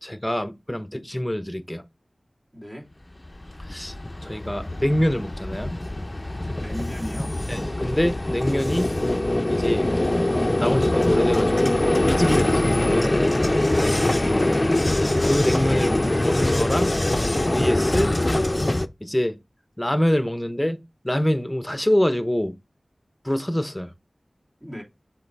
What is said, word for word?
제가 그럼 대- 질문을 드릴게요. 네. 저희가 냉면을 먹잖아요. 냉면이요? 네, 근데 냉면이 이제 나온 지가 오래돼가지고 미지근해 그 냉면을 먹는 거랑 vs 이제 라면을 먹는데 라면이 너무 다 식어가지고 불어 터졌어요. 네.